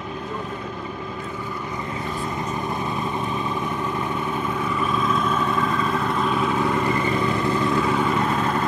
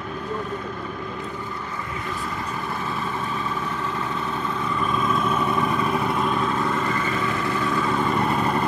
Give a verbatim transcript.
(no speech)